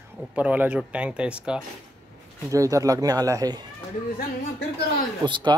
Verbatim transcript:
ऊपर वाला जो टैंक था इसका जो इधर लगने वाला है उसका